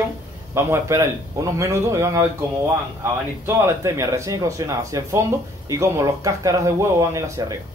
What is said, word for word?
Vamos a esperar unos minutos y van a ver cómo van a venir toda la artemia recién eclosionada hacia el fondo y cómo los cáscaras de huevo van a ir hacia arriba.